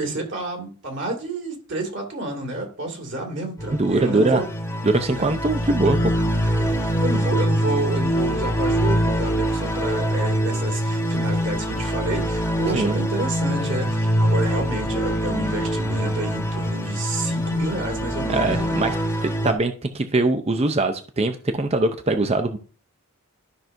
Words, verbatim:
Comecei para mais de três, quatro anos, né? Eu posso usar mesmo tranquilo. Dura, dura. Dura assim quanto de boa, pô. Eu não vou, eu não vou, eu não vou usar para jogo, só para é, essas finalidades que eu te falei. Poxa, é interessante, é. Agora, realmente, é um investimento aí em torno de cinco mil reais, mais ou menos. É, mas também tem que ver os usados. Tem, tem computador que tu pega usado